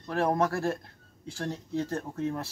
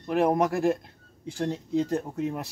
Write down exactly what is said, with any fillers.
それはおまけで一緒に入れて送ります。